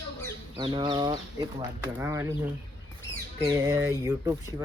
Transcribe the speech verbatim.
અને એક વાત જણાવવાની છે કે યુટ્યુબ સિવાય